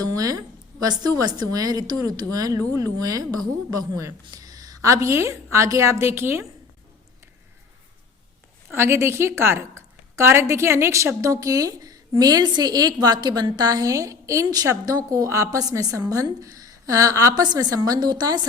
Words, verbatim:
वस्तुएं, वस्तु वस्तुएं, ऋतु ऋतुएं, लू लुएं, बहु बहुएं। अब ये आगे आप देखिए, आगे देखिए कारक। कारक देखिए अनेक शब्दों के मेल से एक वाक्य बनता है। इन शब्दों को आपस में संबंध आपस में संबंध होता है।